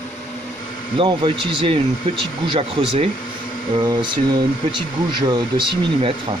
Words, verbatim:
Là on va utiliser une petite gouge à creuser, euh, c'est une, une petite gouge de six millimètres.